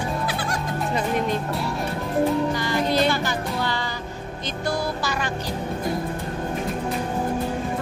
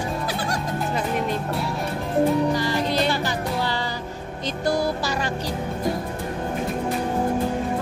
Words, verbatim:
Nah, ini nih. Nah, ini kakak tua itu Parakit.